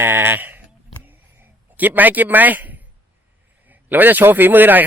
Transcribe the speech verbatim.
อ่ากิ๊บไหมกิ๊บไหมหรือว่าจะโชว์ฝีมือหน่อย